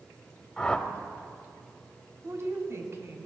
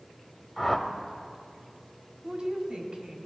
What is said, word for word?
What do you think, Kate?